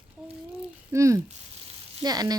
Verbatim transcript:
อืมเนี่ยอันนึง